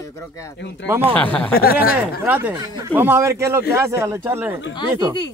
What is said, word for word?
Yo creo que es así. Vamos, espérate, vamos a ver qué es lo que hace al echarle. Listo.